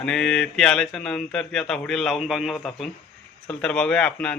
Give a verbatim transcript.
आणि ती आल्याच्या नंतर ती आता होडीला लावून बघणार आहोत आपण. चल तर बघूया आपण.